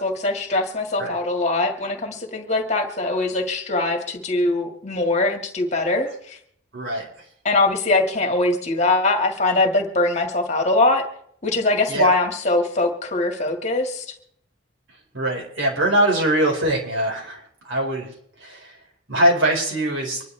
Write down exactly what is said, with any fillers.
because I stress myself out a lot when it comes to things like that, because I always like strive to do more and to do better. Right. And obviously I can't always do that. I find I'd like burn myself out a lot, which is I guess yeah. why I'm so fo- career focused. Right. Yeah, burnout is a real thing. Uh, I would, my advice to you is